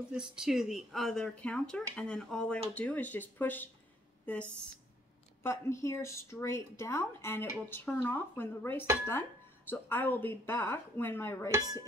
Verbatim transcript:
this to the other counter, and then all I'll do is just push this button here straight down and it will turn off when the rice is done. So I will be back when my rice